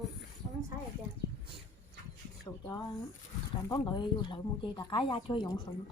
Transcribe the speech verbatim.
Không sai kìa. Số cho bạn con tới lấy một gì đã cái ra chơi dùng súng.